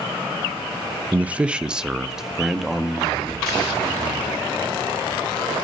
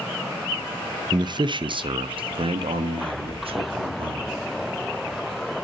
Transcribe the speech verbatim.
When the fish is served, bread on rind is put on.